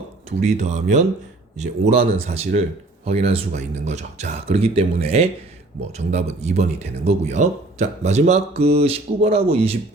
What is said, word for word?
둘이 더하면 이제 오라는 사실을 확인할 수가 있는 거죠. 자, 그렇기 때문에 뭐 정답은 이 번이 되는 거고요. 자, 마지막 그 십구 번하고 이십 번